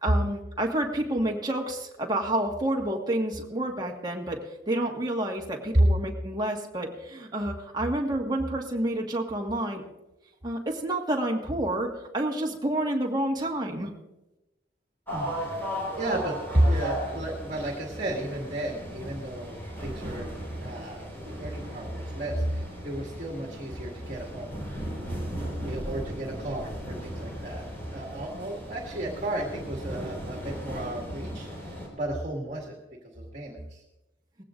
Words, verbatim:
Um, I've heard people make jokes about how affordable things were back then, but they don't realize that people were making less. But uh, I remember one person made a joke online. Uh, it's not that I'm poor, I was just born in the wrong time. Yeah, but, yeah, like, but like I said, even then, even though things were, uh, the purchasing power was less, it was still much easier to get a home, you know, or to get a car, or things like that. Uh, well, actually, a car I think was a, a bit more out of reach, but a home wasn't because of payments.